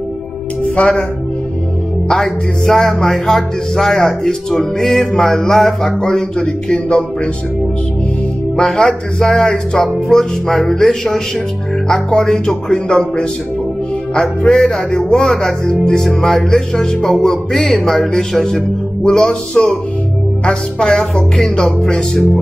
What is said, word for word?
Father, I desire, my heart desire is to live my life according to the kingdom principles. My heart desire is to approach my relationships according to kingdom principles. I pray that the one that is in my relationship or will be in my relationship will also aspire for kingdom principles.